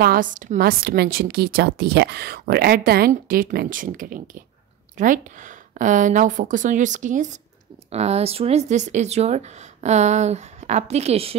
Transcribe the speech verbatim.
Cast must mention की जाती है और at the end date mention करेंगे, right. Now focus on your screens students, this is your application